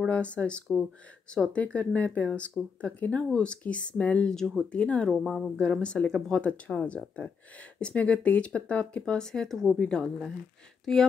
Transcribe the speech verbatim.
थोड़ा सा इसको सौते करना है प्याज को, ताकि ना वो उसकी स्मेल जो होती है ना, अरोमा गरम मसाले का बहुत अच्छा आ जाता है। इसमें अगर तेज पत्ता आपके पास है तो वो भी डालना है। तो ये